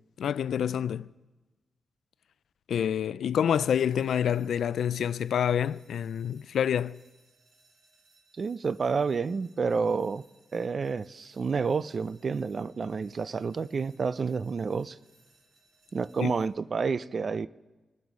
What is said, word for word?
Ah, qué interesante. Eh, ¿y cómo es ahí el tema de la, de la atención? ¿Se paga bien en Florida? Sí, se paga bien, pero es un negocio, ¿me entiendes? La, la, medic- la salud aquí en Estados Unidos es un negocio. No es como Sí. en tu país, que hay